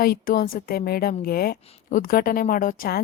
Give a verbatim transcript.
ಇತ್ತು ಅನ್ಸುತ್ತೆ ಮೇಡಮ್ಗೆ. ಉದ್ಘಾಟನೆ ಮಾಡೋ ಚಾನ್ಸ್